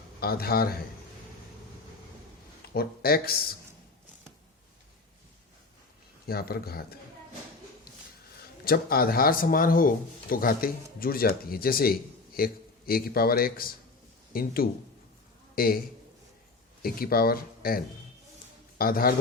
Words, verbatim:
आधार है और x यहां पर घात है। जब आधार समान हो तो घातें जुड़ जाती है, जैसे एक a की पावर x इंटू ए ए की पावर n। आधार